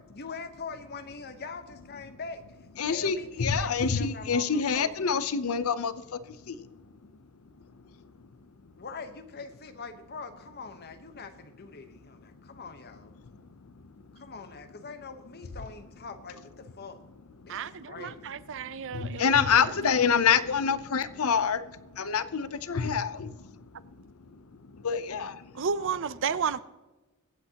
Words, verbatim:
You asked her you went in here. Y'all just came back. And she, yeah, and she, and she had to know she wouldn't go motherfucking sit. Right, you can't sit like the bro. Come on now, you not finna do that to him now. Come on, y'all. Come on now, cause I know me don't even talk like what the fuck. I do my first time here. And I'm out today, and I'm not going no Print Park. I'm not pulling up at your house. But yeah, who wanna? They wanna.